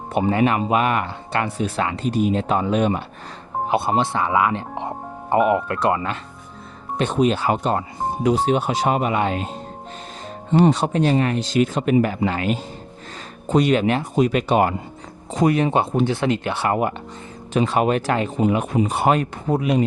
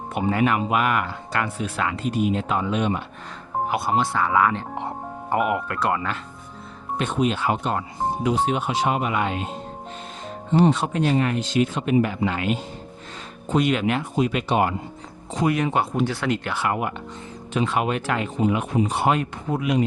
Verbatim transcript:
ผมแนะนำว่าการสื่อสารที่ดีในตอนเริ่มอ่ะเอาคำว่าสาระเนี่ยเอาออกไปก่อนนะไปคุยกับเขาก่อนดูซิว่าเขาชอบอะไรอืมเขาเป็นยังไงชีวิตเขาเป็นแบบไหนคุยแบบเนี้ยคุยไปก่อนคุยจนกว่าคุณจะสนิทกับเขาอ่ะจนเขาไว้ใจคุณแล้วคุณค่อยพูดเรื่องนี้